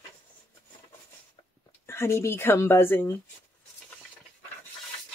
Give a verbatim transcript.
Honeybee come buzzing.